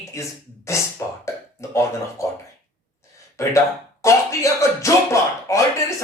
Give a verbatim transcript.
is this part, the organ of court eye. बेटा cochlea का जो पार्ट ऑडिटरी